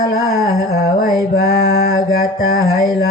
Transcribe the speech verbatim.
la wai ba gata hai la